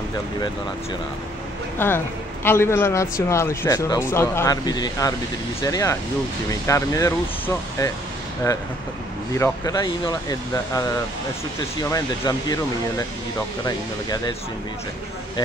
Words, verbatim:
anche a livello nazionale. Eh, a livello nazionale ci certo, sono avuto stati arbitri, arbitri di Serie A, gli ultimi Carmine Russo e eh, di Rocca Rainola e, eh, e successivamente Giampiero Miele di Rocca Rainola, che adesso invece è